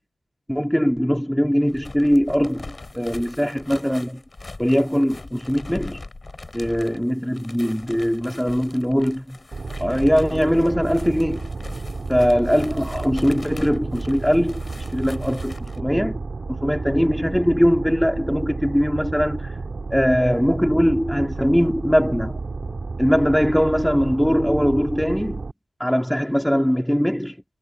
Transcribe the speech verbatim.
ممكن بنص مليون جنيه تشتري ارض آه، مساحه مثلا وليكن خمسمائة متر. آه، المتر ب- ب- مثلا ممكن نقول آه، يعني يعملوا مثلا ألف جنيه. فال ألف وخمسمائة متر ب خمسمائة ألف، تشتري لك ارض ب خمسمائة. خمسمائة التانيين مش هتبني بيهم فيلا، انت ممكن تبني بيهم مثلا آه، ممكن نقول هنسميه مبنى. المبنى ده يتكون مثلا من دور اول ودور تاني على مساحه مثلا مئتين متر.